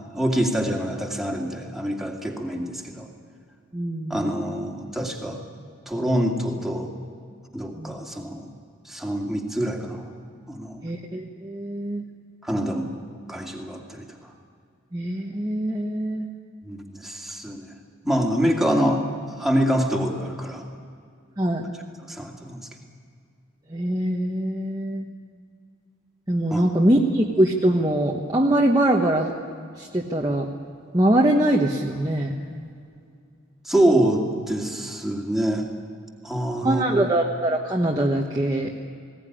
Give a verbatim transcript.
大きいスタジアムがたくさんあるんで、アメリカは結構メインですけど、うん、あの確かトロントとどっかそのみっつぐらいかな、あの、えー、カナダも会場があったりとか、えー、ですね。まあアメリカはあのアメリカンフットボールがあるから、はい、たくさんあると思うんですけど。へえ。でもなんか見に行く人もあんまりバラバラしてたら回れないですよね。そうですね。あカナダだったらカナダだけ